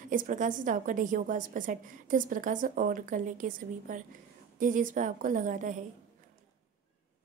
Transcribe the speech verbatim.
इस प्रकार से तो आपका नहीं होगा इस पर सेट। तो इस प्रकार से ऑन कर लेंगे सभी पर जिस जिस पर आपको लगाना है।